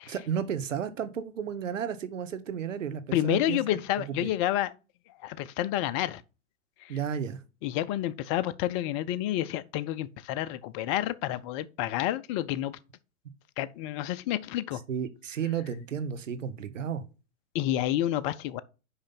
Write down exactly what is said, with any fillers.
O sea, no pensabas tampoco como en ganar, así como hacerte millonario. Las Primero yo pensaba, yo llegaba pensando a ganar. Ya, ya. Y ya cuando empezaba a apostar lo que no tenía, yo decía, tengo que empezar a recuperar para poder pagar lo que no... No sé si me explico. Sí, sí, no te entiendo, sí, complicado. Y ahí uno pasa igual.